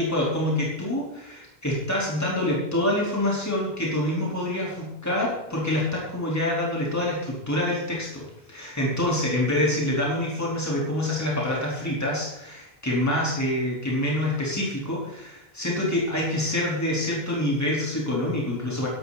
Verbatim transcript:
Bueno, como que tú estás dándole toda la información que tú mismo podrías buscar porque la estás como ya dándole toda la estructura del texto. Entonces, en vez de decirle dame un informe sobre cómo se hacen las patatas fritas, que más, eh, que menos específico, siento que hay que ser de cierto nivel socioeconómico incluso para